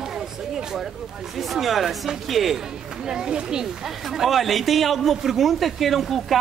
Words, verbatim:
E agora, sim, senhora, assim é que é. Olha, e tem alguma pergunta que queiram colocar?